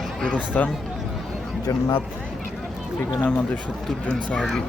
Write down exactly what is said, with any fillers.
গোরস্থান জান্নাত, এখানে আমাদের সত্তর জন সাহাবী